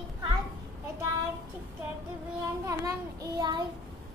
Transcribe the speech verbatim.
Hi, it's Chicken and